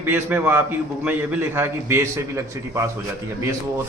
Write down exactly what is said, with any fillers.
Base में वो आपकी बुक में ये भी लिखा है कि बेस से भी इलेक्ट्रिसिटी पास हो जाती है। बेस वो